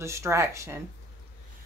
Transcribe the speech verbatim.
distraction.